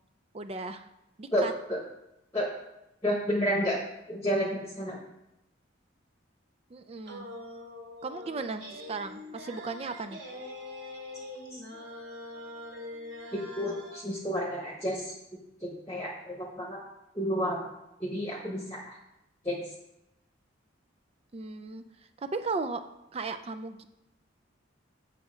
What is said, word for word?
Udah Ke di-cut. ke ke udah beneran nggak kerja lagi di sana? Mm-mm. Kamu gimana sekarang? Kesibukannya apa nih? Ikut bisnis keluarga aja sih. Jadi kayak repot banget di luar. Jadi aku bisa dance. Hmm, tapi kalau kayak kamu